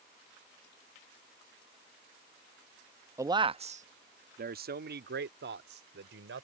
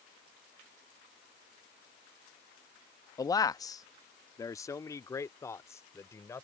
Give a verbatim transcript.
Alas, there are so many great thoughts that do nothing